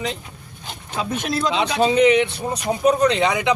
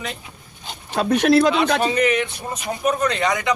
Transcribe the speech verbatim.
ছাব্বিশে নির্বাচন সঙ্গে এর কোনো সম্পর্ক নেই। আর এটা